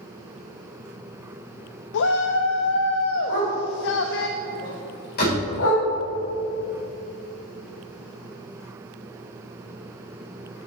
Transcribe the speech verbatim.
(no speech)